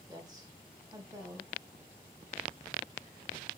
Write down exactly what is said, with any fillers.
That's a bell.